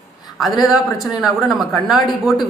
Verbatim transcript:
அதில் ஏதாவது பிரச்சனைனா கூட நம்ம கண்ணாடி போட்டு